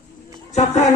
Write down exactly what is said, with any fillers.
Chapter